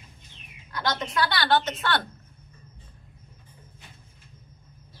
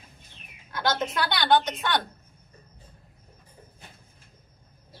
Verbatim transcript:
À, đọt thực sẵn à, đọt thực sẵn.